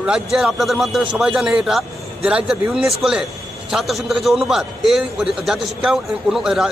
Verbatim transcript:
রাজ্যের আপনাদের মাধ্যমে সবাই জানে এটা যে রাজ্যের বিভিন্ন স্কুলে ছাত্র সংখ্যার যে অনুপাত এই জাতীয় শিক্ষা